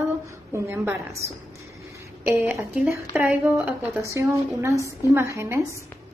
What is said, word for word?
un embarazo. Eh, aquí les traigo a cotación unas imágenes